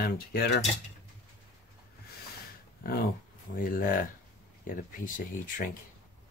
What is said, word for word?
them together. Oh, we'll uh, get a piece of heat shrink